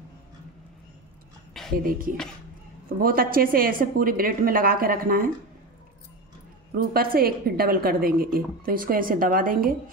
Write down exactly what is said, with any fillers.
ये देखिए, तो बहुत अच्छे से ऐसे पूरी ब्रेड में लगा के रखना है। ऊपर से एक फिर डबल कर देंगे ये, तो इसको ऐसे दबा देंगे।